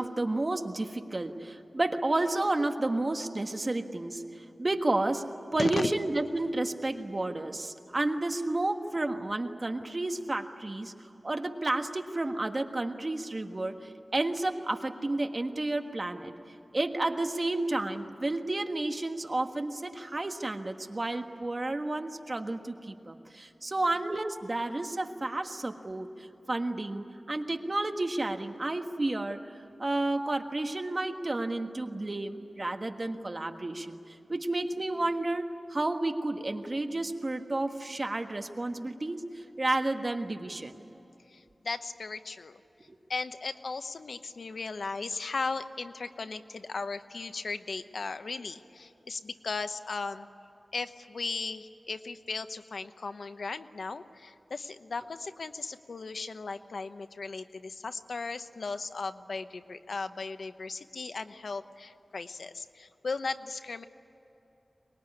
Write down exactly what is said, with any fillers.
of the most difficult but also one of the most necessary things because pollution doesn't respect borders and the smoke from one country's factories or the plastic from other country's river ends up affecting the entire planet. Yet at the same time, wealthier nations often set high standards while poorer ones struggle to keep up. So, unless there is a fair support, funding, and technology sharing, I fear uh, corporation might turn into blame rather than collaboration, which makes me wonder how we could encourage a spirit of shared responsibilities rather than division. That's very true. And it also makes me realize how interconnected our future day uh, really is because um, if we if we fail to find common ground now, the, s- the consequences of pollution like climate related disasters, loss of biodiver- uh, biodiversity, and health crisis will not discriminate